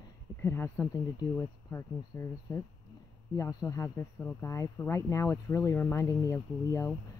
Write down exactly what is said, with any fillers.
It could have something to do with parking services. We also have this little guy. For right now, it's really reminding me of Leo,